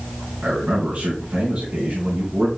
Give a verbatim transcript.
I remember a certain famous occasion when you worked